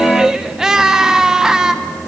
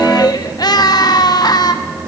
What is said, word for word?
(no speech)